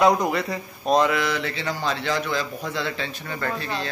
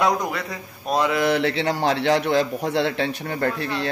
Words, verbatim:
Out हो गए थे और लेकिन अब मारिया जो है बहुत ज़्यादा टेंशन में बैठी हुई है।